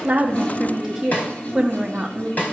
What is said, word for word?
loud enough for me to hear when we were not moving.